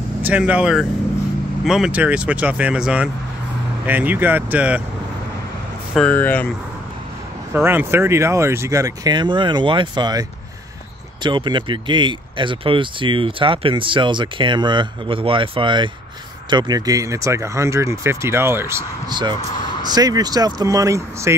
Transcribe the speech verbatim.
ten dollar momentary switch off Amazon, and you got uh, for um, for around thirty dollars you got a camera and a Wi-Fi to open up your gate, as opposed to Toppins sells a camera with Wi-Fi to open your gate, and it's like one hundred fifty dollars. So save yourself the money, save